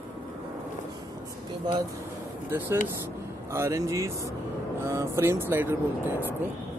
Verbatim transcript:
उसके बाद this is are N जीज frame slider बोलते हैं इसको।